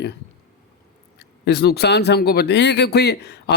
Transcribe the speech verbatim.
इस नुकसान से हमको बचे। ये कि कोई